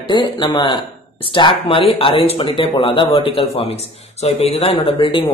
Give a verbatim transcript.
நம்ம ஸ்டாக் மாதிரி அரேஞ்ச் பண்ணிட்டே போலாம். அதான் வெர்டிகல் ஃபார்மிங்ஸ். சோ இப்போ இதுதான் என்னோட பில்டிங்